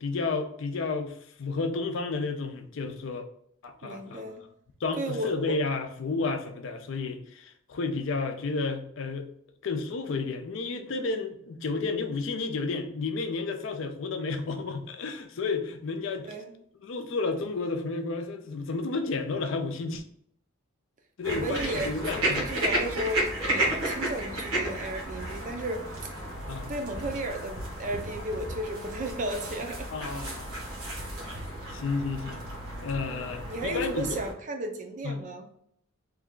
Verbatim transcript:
比较比较符合东方的那种，就是说啊啊啊，明白。对，装设我我备啊、服务啊什么的，所以会比较觉得呃更舒服一点。你这边酒店，你五星级酒店里面连个烧水壶都没有，所以人家对入住了中国的朋友过来说，怎么怎么这么简陋了，还五星级，我连关们也就我们之前的时候也倾向于去用 Airbnb，但是啊对蒙特利尔的 Airbnb 我确实不太了解。啊，行行行，呃，你还有什么一般你们想看的景点嗯。吗？